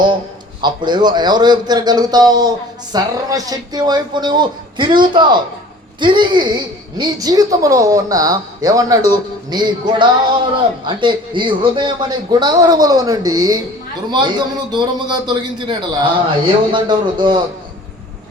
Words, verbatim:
అప్పుడు ఎవరి వైపు తిరగలుగుతావు? సర్వశక్తి వైపు నువ్వు తిరుగుతావు. తిరిగి నీ జీవితంలో ఉన్న ఏమన్నాడు? నీ గుడారం అంటే ఈ హృదయం అనే గుడారములో నుండి దుర్మార్గమును దూరముగా తొలగించిన ఎడల ఏముందంటారు?